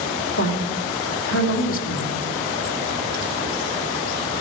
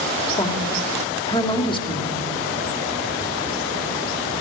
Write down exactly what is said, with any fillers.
Besides, her loan was paid.